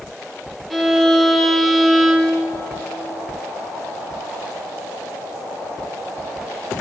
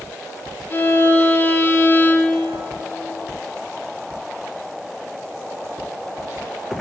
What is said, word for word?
(no speech)